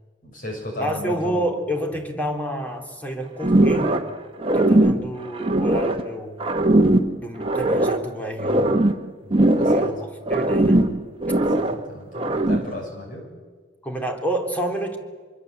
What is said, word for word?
Você escutava Mas eu muito. vou, eu vou ter que dar uma saída correndo, porque tá dando o horário do meu, do meu, da minha janta no R um. Aí eu posso perder, né? Então, até a próxima, viu? Combinado. Ô, só um minutinho.